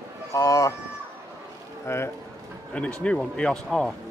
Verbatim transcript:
R, uh, and it's new on E O S R.